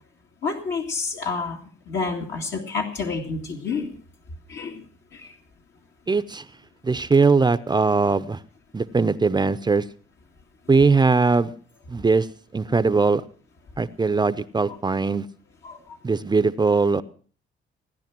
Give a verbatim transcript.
What makes uh, them uh, so captivating to you? It's the sheer lack of definitive answers. We have these incredible archaeological finds, these beautiful